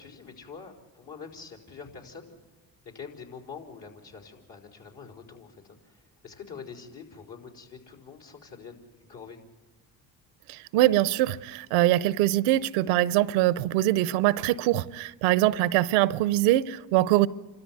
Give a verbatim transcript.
Je me dis, mais tu vois, pour moi, même s'il y a plusieurs personnes, il y a quand même des moments où la motivation, bah, naturellement, elle retombe en fait. Hein. Est-ce que tu aurais des idées pour remotiver tout le monde sans que ça devienne une corvée? Ouais, bien sûr. Heu, il y a quelques idées. Tu peux, par exemple, heu, proposer des formats très courts. Par exemple, un café improvisé ou encore